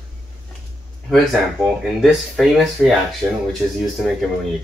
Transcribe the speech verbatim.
For example, in this famous reaction, which is used to make ammonia